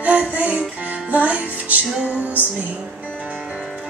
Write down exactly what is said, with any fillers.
I think life chose me.